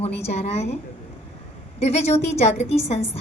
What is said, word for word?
होने जा रहा है। दिव्य ज्योति जागृति संस्था